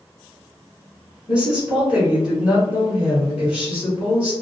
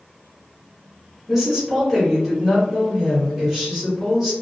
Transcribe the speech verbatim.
Missus Pontellier did not know him if she supposed